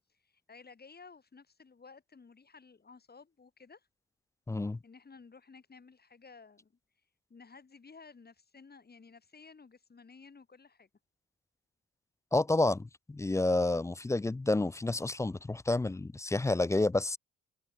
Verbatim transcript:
علاجية وفي نفس الوقت مريحة للأعصاب وكده. مم. ان احنا نروح هناك نعمل حاجة نهدي بيها نفسنا، يعني نفسيا وجسمانيا وكل حاجة. اه طبعا، هي مفيدة جدا، وفي ناس اصلا بتروح تعمل سياحة علاجية بس.